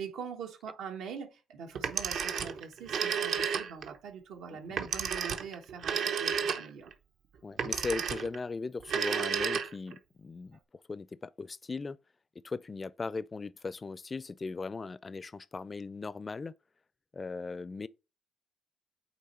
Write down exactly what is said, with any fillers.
Et quand on reçoit un mail, et bah, forcément, on va se sentir agressé. Si on se sent agressé, bah, on va pas du tout avoir la même bonne volonté à faire un truc qui soit meilleur. Ouais, mais ça t'est jamais arrivé de recevoir un mail qui, mmh, pour toi, n'était pas hostile et toi, tu n'y as pas répondu de façon hostile, c'était vraiment un un échange par mail normal, heu, mais